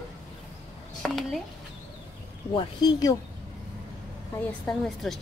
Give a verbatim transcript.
chile, guajillo. Ahí están nuestros